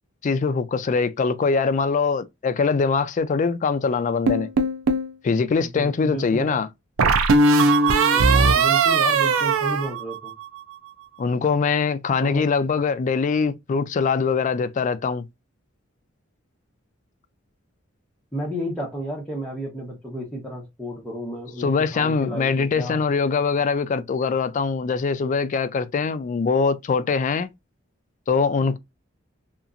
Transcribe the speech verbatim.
चीज पे फोकस रहे। कल को यार मान लो अकेले दिमाग से थोड़ी काम चलाना बंदे ने, फिजिकली स्ट्रेंथ भी तो चाहिए ना। बिल्कुल यार, बिल्कुल सही बोल रहे हो तुम। उनको मैं खाने की लगभग डेली फ्रूट सलाद वगैरह देता रहता हूँ। मैं भी यही चाहता हूँ यार कि मैं भी अपने बच्चों को इसी तरह सपोर्ट करूँ, मैं सुबह उनको शाम खाने खिलाऊं कि क्या। मेडिटेशन और योगा वगैरह भी कर करवाता हूँ। जैसे सुबह क्या करते हैं, वो छोटे हैं तो उन